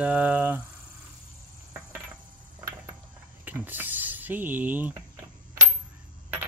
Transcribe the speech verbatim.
Uh, you can see